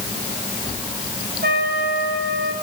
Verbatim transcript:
(no speech)